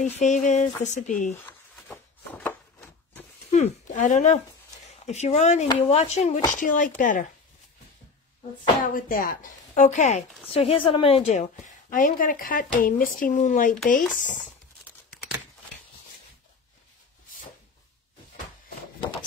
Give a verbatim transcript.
Any favors? This would be, hmm, I don't know. If you're on and you're watching, which do you like better? Let's start with that. Okay, so here's what I'm going to do. I am going to cut a Misty Moonlight base.